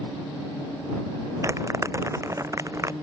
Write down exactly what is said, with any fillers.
(no speech)